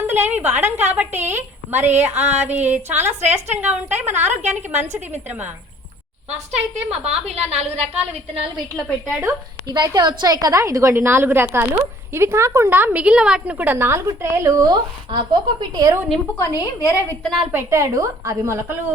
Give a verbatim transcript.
మందులేమి వాడం కాబట్టి మరి అవి చాలా శ్రేష్టంగా ఉంటాయి, మన ఆరోగ్యానికి మంచిది మిత్రమా. ఫస్ట్ అయితే మా బాబు ఇలా నాలుగు రకాల విత్తనాలు వీటిలో పెట్టాడు. ఇవైతే వచ్చాయి కదా, ఇదిగోండి నాలుగు రకాలు. ఇవి కాకుండా మిగిలిన వాటిని కూడా నాలుగు ట్రేలు కోకోపీట్ ఎరువు నింపుకొని వేరే విత్తనాలు పెట్టాడు. అవి మొలకలు